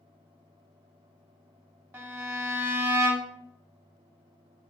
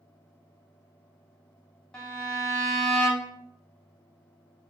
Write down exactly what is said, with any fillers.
(no speech)